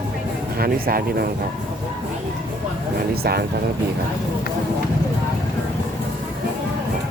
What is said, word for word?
อาหารอีสานพี่น้องครับอาหารอีสานฟังกะปีครับ